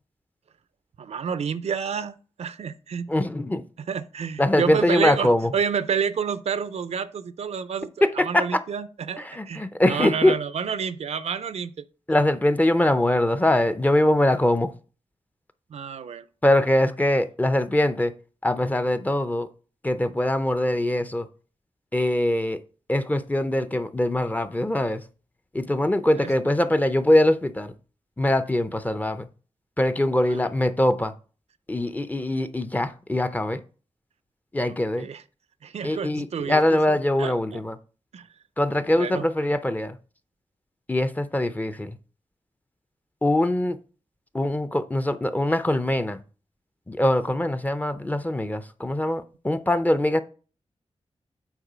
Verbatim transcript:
A mano limpia. La Yo me serpiente yo me peleé la con como. oye, me peleé con los perros, los gatos y todo lo demás, a mano limpia. No, no, no, no, a mano limpia, a mano limpia. La serpiente yo me la muerdo, ¿sabes? Yo mismo me la como. Ah, bueno. Pero que es que la serpiente, a pesar de todo, que te pueda morder y eso, eh, es cuestión del que del más rápido, ¿sabes? Y tomando en cuenta que después de esa pelea yo podía ir al hospital, me da tiempo a salvarme. Pero es que un gorila me topa y, y, y, y y ya, y acabé. Y ahí quedé. Ya Y, con eso y, y ahora le voy a dar yo una estuviste. última. ¿Contra qué usted Bueno, preferiría pelear? Y esta está difícil. Un, un, co- no sé, no, una colmena. O colmena se llama las hormigas. ¿Cómo se llama? Un pan de hormigas